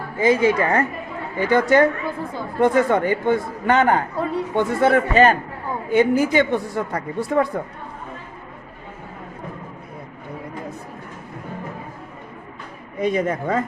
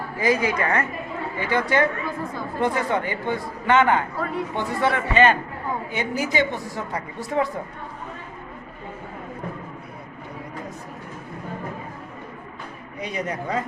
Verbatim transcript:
এই যেটা এটা হচ্ছে প্রসেসর, এর না না প্রসেসরের ফ্যান, এর নিচে প্রসেসর থাকে, বুঝতে পারছো? এই যে দেখো, হ্যাঁ